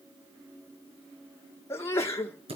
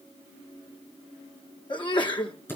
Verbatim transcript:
(no speech)